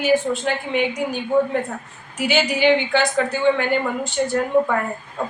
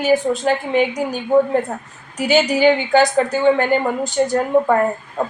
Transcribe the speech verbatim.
ये सोचना कि मैं एक दिन निगोद में था। धीरे धीरे विकास करते हुए मैंने मनुष्य जन्म पाया। अब